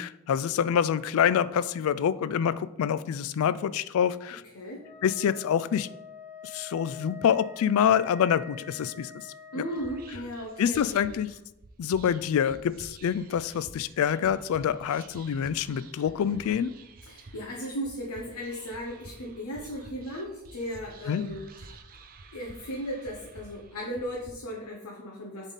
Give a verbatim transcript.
Also, es ist dann immer so 'n kleiner passiver Druck und immer guckt man auf diese Smartwatch drauf. Okay. Ist jetzt auch nicht so super optimal, aber na gut, es ist, wie's ist. Ja. Mhm. Ja, Wie ist okay. das eigentlich so bei dir? Gibt's irgendwas, was dich ärgert, so an der Art, so wie Menschen mit Druck umgehen? Ja, also ich muss dir ganz ehrlich sagen, ich bin eher so jemand, der, Mhm. ähm, äh, findet, dass also alle Leute sollen einfach machen, was